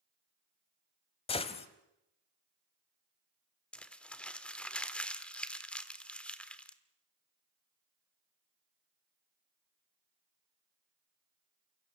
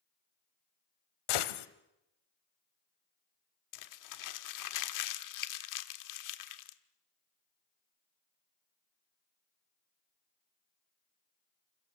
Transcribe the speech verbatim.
(no speech)